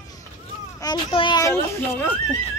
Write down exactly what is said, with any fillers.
Anh tụi em